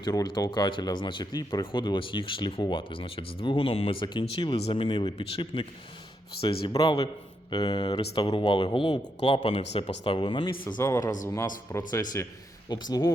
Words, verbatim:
роль толкателя, значить, і приходилось їх шліфувати. Значить, з двигуном ми закінчили, замінили підшипник, все зібрали, реставрували головку, клапани, все поставили на місце. Зараз у нас в процесі обслуговування